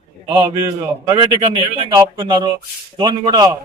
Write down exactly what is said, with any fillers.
ప్రైవేటీకరణ ఏ విధంగా ఆపుకున్నారు, జోన్ కూడా